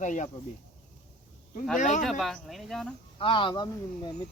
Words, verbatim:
આપણે બે તું લઈ જા બા લઈને જાવ ને હા અમે